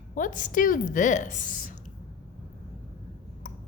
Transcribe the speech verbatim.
Let's do this.